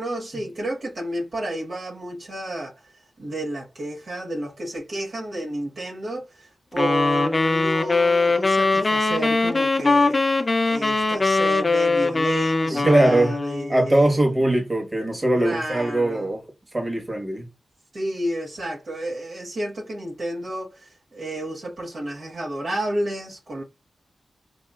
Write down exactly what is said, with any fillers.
No, sí, creo que también por ahí va mucha de la queja, de los que se quejan de Nintendo por no satisfacer como que esta sed de violencia, Claro, a todo de... su público, que no solo le gusta Claro. algo family friendly. Sí, exacto. E- Es cierto que Nintendo eh, usa personajes adorables, con